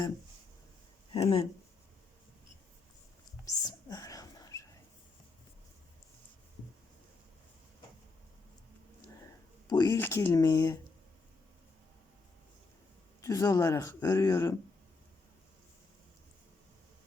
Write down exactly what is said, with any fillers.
Hemen. Bismillahirrahmanirrahim. Bu ilk ilmeği düz olarak örüyorum.